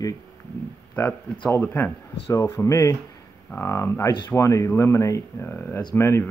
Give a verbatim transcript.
you, that it's all depends. So for me, um, I just want to eliminate uh, as many